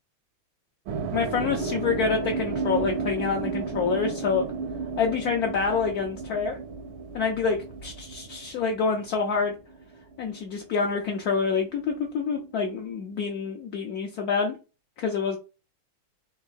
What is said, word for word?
My friend was super good at the control, like putting it on the controller, so I'd be trying to battle against her, and I'd be like, like going so hard, and she'd just be on her controller, like, boop, boop, boop, boop, boop, like beating, beating me so bad, because it was